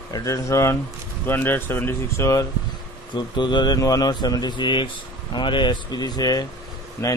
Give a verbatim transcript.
Attention, two hundred seventy-six or two thousand one or seventy-six हमारे S P D से